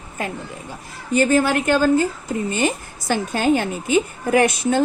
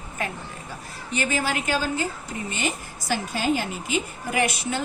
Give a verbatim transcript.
Ten हो जाएगा। ये भी हमारी क्या बन गई, प्रीमेय संख्याएं यानी कि रैशनल